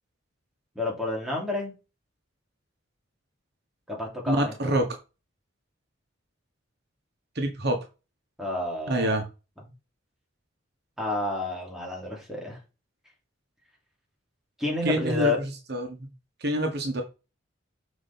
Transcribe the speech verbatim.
Pero por el nombre, capaz tocaba Mad esto. Rock. Trip Hop. Ah, ah, ya. Ah, malandro sea. ¿Quién es ¿Quién el presentador? ¿Quién es la presentadora?